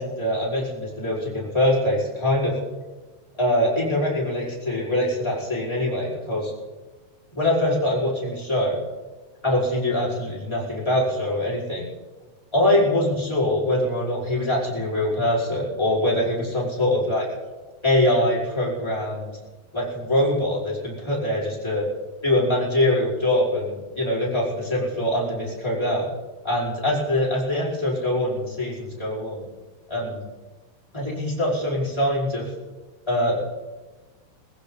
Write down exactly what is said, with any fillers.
uh, I mentioned this to Milchick in the first place, kind of uh, indirectly relates to relates to that scene anyway, because when I first started watching the show, and obviously knew absolutely nothing about the show or anything, I wasn't sure whether or not he was actually a real person, or whether he was some sort of like A I programmed like robot that's been put there just to do a managerial job and, you know, look after the seventh floor under Miss Cobell. And as the as the episodes go on and the seasons go on, um, I think he starts showing signs of uh,